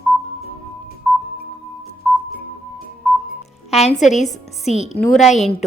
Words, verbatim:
Answer is C ನೂರ ಎಂಟು.